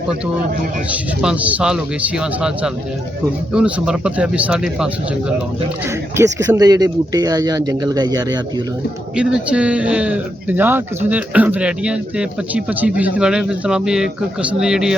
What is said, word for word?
ਤੋਂ ਪੰਜ ਸਾਲ ਹੋ ਗਏ ਛੇ ਸਾਲ ਚੱਲਦੇ ਆ ਉਹਨੂੰ ਸਮਰਪਿਤ ਹੈ ਵੀ ਸਾਢੇ ਪੰਜ ਸੌ ਜੰਗਲ ਲਾਉਂਦੇ। ਕਿਸ ਕਿਸਮ ਦੇ ਜਿਹੜੇ ਬੂਟੇ ਆ ਜਾਂ ਜੰਗਲ ਲਗਾਏ ਜਾ ਰਹੇ ਆ ਆਪੀ ਵੱਲੋਂ? ਇਹਦੇ ਵਿੱਚ ਪੰਜਾਹ ਕਿਸਮ ਦੇ ਵੈਰਾਈਟੀਆਂ ਤੇ ਪੱਚੀ ਪੱਚੀ ਫੀਸਦ ਵਾਲੇ ਜਿਸ ਤਰ੍ਹਾਂ ਵੀ ਇੱਕ ਕਿਸਮ ਦੀ ਜਿਹੜੀ